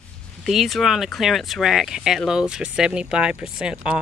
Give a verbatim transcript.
These were on the clearance rack at Lowe's for seventy-five percent off.